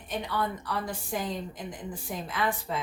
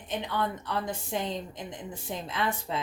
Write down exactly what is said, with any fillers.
And on on the same in in the same aspect,